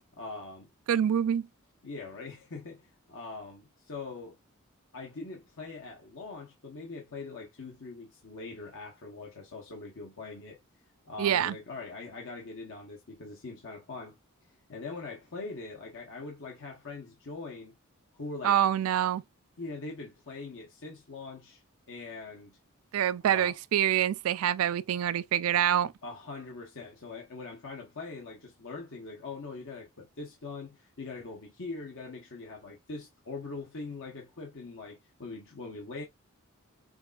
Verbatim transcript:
Um, Good movie. yeah, right. um, so I didn't play it at launch, but maybe I played it like two, three weeks later after launch. I saw so many people playing it. Um, yeah. I was like, all right, I, I got to get in on this because it seems kind of fun. And then when I played it, like I, I would like have friends join who were like, oh no, yeah, they've been playing it since launch, and they're a better uh, experience. They have everything already figured out. A hundred percent. So like, when I'm trying to play and like just learn things, like, oh no, you gotta equip this gun, you gotta go over here, you gotta make sure you have like this orbital thing like equipped, and like when we when we land